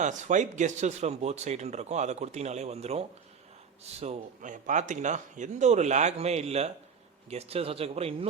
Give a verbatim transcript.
Swipe gestures from both சைடுன்னு இருக்கும், அதை கொடுத்தீங்கனாலே வந்துடும். ஸோ பார்த்தீங்கன்னா எந்த ஒரு லேக்குமே இல்லை. கெஸ்டர்ஸ் வச்சதுக்கப்புறம் இன்னும்